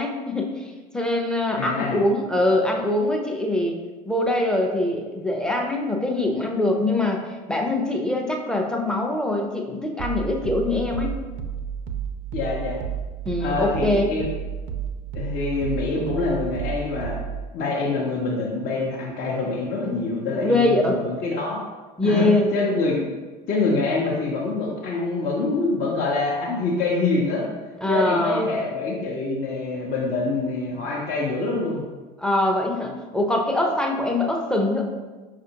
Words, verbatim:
Cho nên ờ, ăn À, uống ờ, ăn uống với chị thì vô đây rồi thì dễ ăn ấy, và cái gì cũng ăn được, nhưng mà bản thân chị á, chắc là trong máu rồi, chị cũng thích ăn những cái kiểu như em ấy. dạ dạ. Ừ, Ờ, ok. thì em thì mẹ em cũng là người Nghệ An, nhưng mà ba em là người Bình Định, ba em ăn cay hơn mẹ em rất là nhiều, nên là Ghê em vậy. thừa hưởng cái đó. Ghê. chứ người chứ người Nghệ An mình thì vẫn vẫn ăn, vẫn vẫn gọi là ăn hiền cay hiền á. Chứ em thấy Ờ. cả Quảng Trị nè, Bình Định nè, họ ăn cay dữ lắm luôn. Ờ vậy hả? Ủa còn cái ớt xanh của em là ớt sừng nữa.